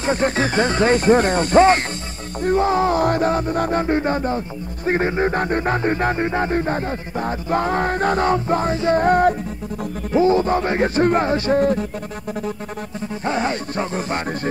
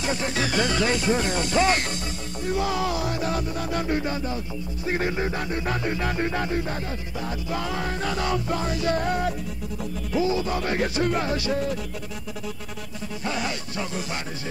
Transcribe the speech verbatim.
Sensational talk. You want to do do do do do. Stick it do do do do do do do do. That's fine and I'm fine yet. Who's the biggest shit? Hey hey, talk about this.